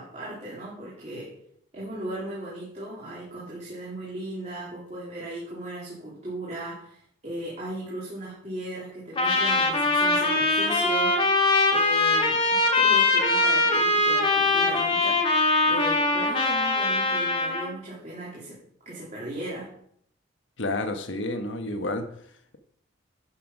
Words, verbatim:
aparte, ¿no? Porque es un lugar muy bonito, hay construcciones muy lindas, vos podés ver ahí cómo era su cultura, eh, hay incluso unas piedras que te muestran donde se hacían sacrificios, eh, todo esto bien característico de la cultura inca. Eh, pero es algo muy bonito y me daría mucha pena que se, que se perdiera. Claro, sí, ¿no? Yo igual.